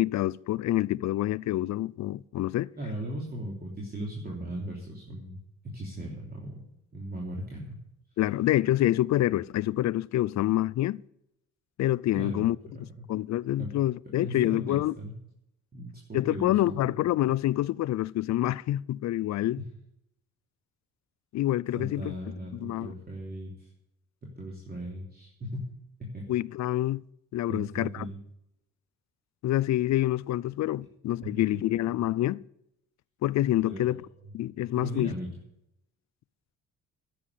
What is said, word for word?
limitados por, en el tipo de magia que usan, o, o no sé. Claro, hablamos como, como de estilo Superman versus un hechicero, ¿no? Un mago arcano. Claro, de hecho, sí hay superhéroes. Hay superhéroes que usan magia, pero tienen Claro, como sus pero contras la, dentro de... De la hecho, yo te puedo, protagonista, ¿no? yo Supongo te que puedo usa. nombrar por lo menos cinco superhéroes que usen magia, pero igual, igual creo que sí, porque Santana, más Doctor Fate, Doctor Strange, Wiccan, la Bruja Escarlata. Constantine. O sea, sí, sí hay unos cuantos, pero no sé, yo elegiría la magia porque siento que de por Sí, sí es más más místico. dinámico.